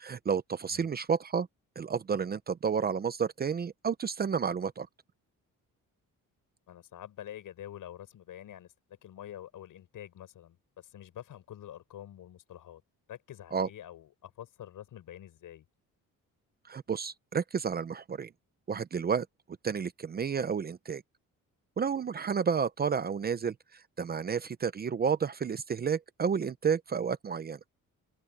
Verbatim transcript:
لو التفاصيل مش واضحة، الأفضل إن أنت تدور على مصدر تاني أو تستنى معلومات أكتر. أنا ساعات بالاقي جداول أو رسم بياني عن استهلاك المَيّة أو أو الإنتاج مثلًا، بس مش بافهم كل الأرقام والمصطلحات، أركّز على آه، إيه أو أفسّر الرسم البياني إزاي؟ بص ركز على المحورين، واحد للوقت والتاني للكمية أو الإنتاج. ولو المنحنى بقى طالع أو نازل، ده معناه في تغيير واضح في الاستهلاك أو الإنتاج في أوقات معينة.